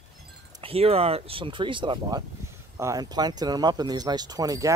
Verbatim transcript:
here are some trees that I bought uh, and planted them up in these nice twenty gallon